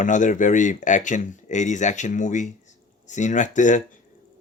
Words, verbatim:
Another very action, eighties action movie scene right there.